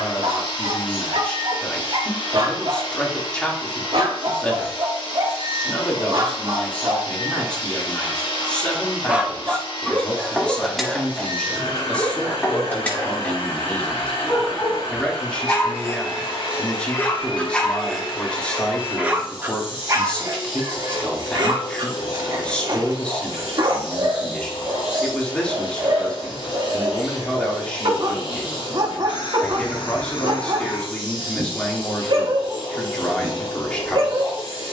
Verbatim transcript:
Uh, using the match, but I keep thought it would strike a chocolate a bit better. Another ghost and myself made a match the other night. Seven battles, with hope to decide the championship. A sore throat was bugging me. I reckon she's coming out, and the chief of police lied for to stifle the courtroom. In such cases, though, bank people can destroy the centers for normal conditions. It was this, Mister Berkey, and the woman held out a shield and came. I came across it on the stairs leading to Miss Langmore's room. Her dry, liquorish house.